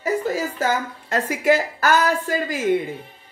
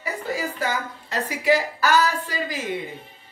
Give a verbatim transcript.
Esto ya está, así que a servir.